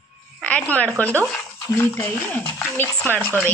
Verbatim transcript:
Add ಮಾಡಿಕೊಂಡು ನೀಟಾಗಿ mix ಮಾಡ್ಕೋಬೇಕು.